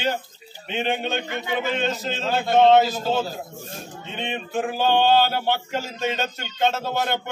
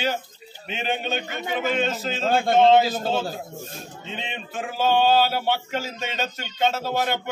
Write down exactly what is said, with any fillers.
நீர் எங்களுக்கு கிருபை செய்ததற்காக ஸ்தோத்திரம். இனியும் திரளான மக்கள் இந்த இடத்தில் கடந்து வர